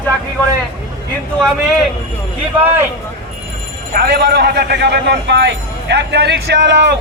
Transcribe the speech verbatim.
চাকরি করে, কিন্তু আমি কি পাই? সাড়ে বারো হাজার টাকা বেতন পাই। একটা রিক্সাওয়ালাও